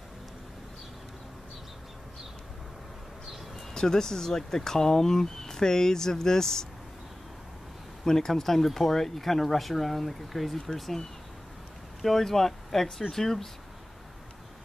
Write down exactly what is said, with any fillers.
So this is like the calm phase of this. When it comes time to pour it, you kind of rush around like a crazy person. You always want extra tubes.